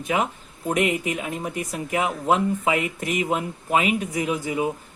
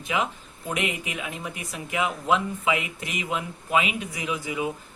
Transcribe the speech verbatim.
च्या पुढे येतील आणि मग ती संख्या one five three one point zero zero